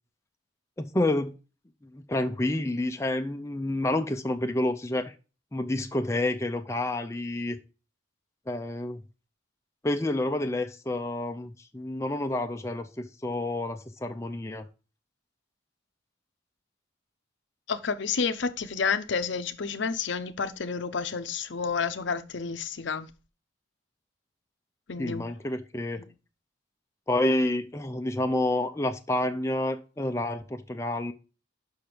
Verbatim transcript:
Tranquilli, cioè, mh, ma non che sono pericolosi, cioè, mo- discoteche, locali, eh, paesi dell'Europa dell'Est, mh, non ho notato, cioè, lo stesso, la stessa armonia. Ho capito, sì, infatti effettivamente se ci, poi ci pensi ogni parte dell'Europa c'ha il suo- la sua caratteristica, Sì, quindi... ma anche perché poi, eh, diciamo, la Spagna, eh, la- il Portogallo.